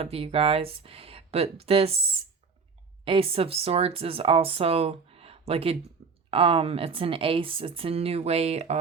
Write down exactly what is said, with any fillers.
of you guys. But this Ace of Swords is also like a, um, it's an ace. It's a new way of